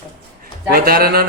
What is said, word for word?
વધારાના